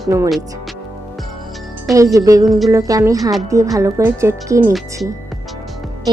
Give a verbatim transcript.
শুকনো মরিচ। এই যে বেগুনগুলোকে আমি হাত দিয়ে ভালো করে চটকিয়ে নিচ্ছি।